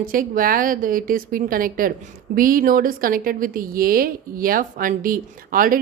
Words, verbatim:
check where the, it is been connected. B node is connected with A, F and D. Already